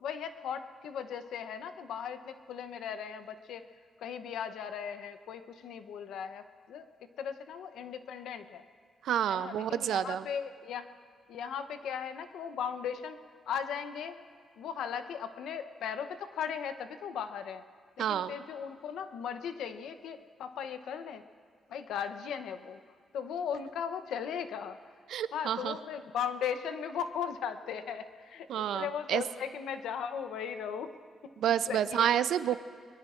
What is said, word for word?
वही है थॉट की वजह से है ना, कि बाहर इतने खुले में रह रहे हैं बच्चे, कहीं भी आ जा रहे हैं, कोई कुछ नहीं बोल रहा है। एक तरह से ना वो इंडिपेंडेंट है है हाँ, ना। बहुत लेकिन यहाँ ज्यादा। पे, या यहाँ पे क्या है ना कि वो बाउंडेशन आ जाएंगे। वो हालांकि अपने पैरों पे तो खड़े हैं तभी तो बाहर है, लेकिन हाँ, फिर भी उनको ना मर्जी चाहिए कि पापा ये कर लें। भाई गार्जियन है वो, तो वो उनका वो चलेगा। हाँ, हाँ, तो हाँ, उस बाउंडेशन में वो हो जाते हैं। इसलिए हाँ, वो एस सोचते हैं कि मैं जहाँ हूँ वही रहूँ। बस बस, सही हाँ, है। ऐसे बहुत